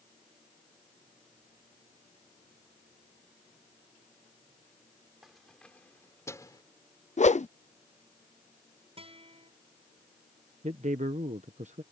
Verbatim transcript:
Hit Debarul to persuade.